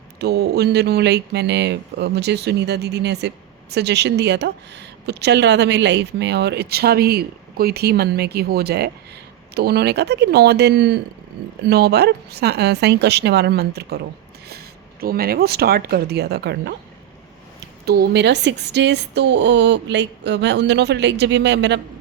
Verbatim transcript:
तो उन दिनों लाइक मैंने मुझे सुनीता दीदी ने ऐसे सजेशन दिया था, कुछ चल रहा था मेरी लाइफ में और इच्छा भी कोई थी मन में कि हो जाए, तो उन्होंने कहा था कि नौ दिन नौ बार सा, साईं कष्ट निवारण मंत्र करो। तो मैंने वो स्टार्ट कर दिया था करना। तो मेरा सिक्स डेज़ तो लाइक मैं उन दिनों फिर लाइक जब भी मैं मेरा